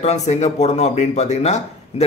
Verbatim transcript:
electrons எங்க போடணும் அப்படினு பாத்தீங்கன்னா இந்த